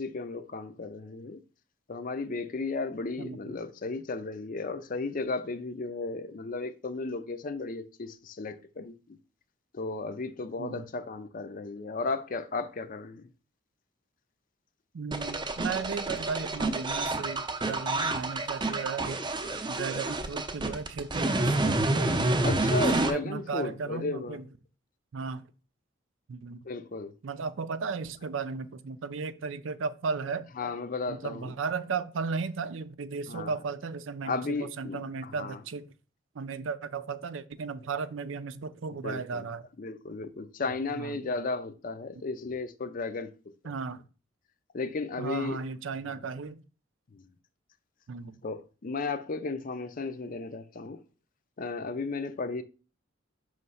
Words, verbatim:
इसी पे हम लोग काम कर रहे हैं। तो हमारी बेकरी यार बड़ी मतलब सही चल रही है, और सही जगह पे भी जो है, मतलब एक तो हमने लोकेशन बड़ी अच्छी इसकी सेलेक्ट करी थी। तो अभी तो बहुत हम्म। अच्छा काम कर रही है। और आप क्या आप क्या कर रहे हैं? हम्म, मैं भी बस भाई अपना बिजनेस एक कर रहा हूँ। मैंने क्या किया है, ड्रैगन फ्रूट की जो है खेती है, अच्छा, मैं अपना ड्रैगन कार्य फ्रूट, कर रहा अरे हूँ वाह। अपने। हाँ। हम्म, बिल्कुल। मतलब आपको पता है इसके बारे में कुछ? मतलब ये एक तरीके का फल है। हाँ, मैं बताता मतलब हूँ। भारत का फल नहीं था, ये विदेशों हाँ, का फल था, जैसे अभी, मैक्सिको, सेंट्रल अमेरिका, हाँ, दक्षिण अमेरिका का फल था, लेकिन अब भारत में भी हम इसको खूब उगाया जा बिल्कुल रहा है। बिल्कुल बिल्कुल, चाइना में हाँ। ज़्यादा होता है तो इसलिए इसको ड्रैगन फ्रूट कहते हैं। हाँ। लेकिन अभी, हाँ हाँ, ये चाइना का ही। हम्म। तो मैं आपको एक इन्फॉर्मेशन इसमें देना चाहता हूँ। अ, अभी मैंने पढ़ी